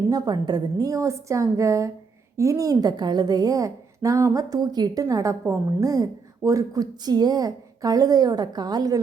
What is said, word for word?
என்ன பண்ணுறதுன்னு யோசித்தாங்க. இனி இந்த கழுதையை நாம் தூக்கிட்டு நடப்போம்னு ஒரு குச்சியை கழுதையோட கால்கள்